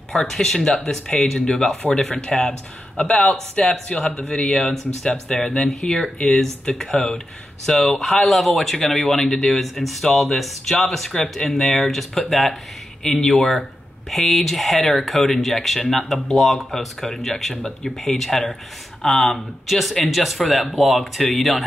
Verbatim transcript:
partitioned up this page into about four different tabs. About steps, you'll have the video and some steps there. And then here is the code. So high level, what you're gonna be wanting to do is install this JavaScript in there. Just put that in your page header code injection, not the blog post code injection, but your page header. Um, just and just for that blog too. You don't